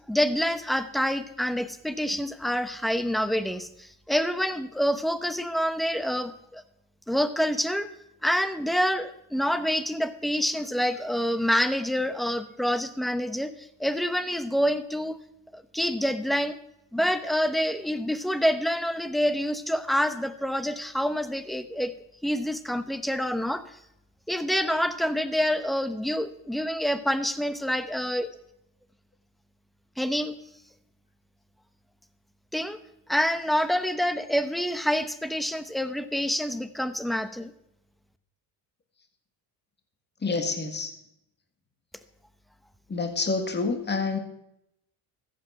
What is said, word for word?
Deadlines are tight and expectations are high nowadays. Everyone uh, focusing on their uh, work culture, and they are not waiting the patience like a manager or project manager. Everyone is going to keep deadline, but uh, they before deadline only they used to ask the project how much they eh, eh, is this completed or not. If they're not complete, they are uh, give, giving a punishments like uh, any thing. And not only that, every high expectations, every patience becomes a matter. Yes, yes, that's so true. And